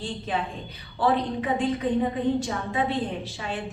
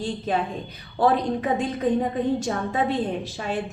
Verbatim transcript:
ये क्या है, और इनका दिल कहीं ना कहीं जानता भी है, शायद